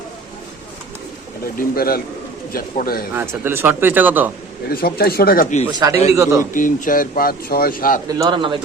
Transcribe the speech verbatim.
এটা ডিম বেরাল জ্যাকপট হয়ে গেছে। আচ্ছা তাহলে শর্ট পিসটা কত? এটা সব চারশো টাকা পিস। স্টার্টিং দি কত? দুই তিন চার পাঁচ ছয় সাত। লড়ার নাম